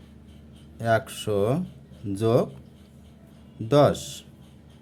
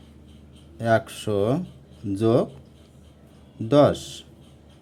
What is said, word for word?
একশো যোগ দশ